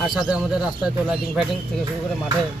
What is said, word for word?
আর সাথে আমাদের রাস্তায় তো লাইটিং ফাইটিং থেকে শুরু করে মাঠে